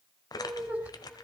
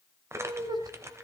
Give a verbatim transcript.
(no speech)